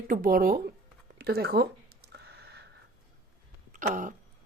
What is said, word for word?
একটু বড়, এটা দেখো